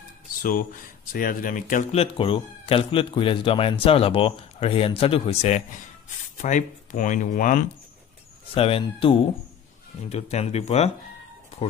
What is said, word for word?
so so ইয়াৰ যদি আমি calculate কৰো ক্যালকুলেট কৰিলে যেটো আমাৰ आंसर হ'ব আৰু এই आंसरটো হৈছে five point one seven two into ten to the power four